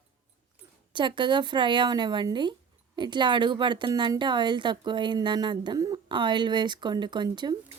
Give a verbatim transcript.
చక్కగా ఫ్రై అవనివ్వండి. ఇట్లా అడుగు పడుతుందంటే ఆయిల్ తక్కువ అయిందని అర్థం. ఆయిల్ వేసుకోండి కొంచెం.